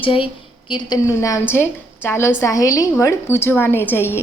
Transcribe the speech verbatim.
જય કીર્તનનું નામ છે ચાલો સાહેલી વડ પૂજવાને જઈએ।